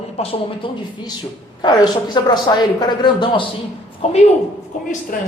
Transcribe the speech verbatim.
Ele passou um momento tão difícil. Cara, eu só quis abraçar ele. O cara é grandão assim. Ficou meio, ficou meio estranho.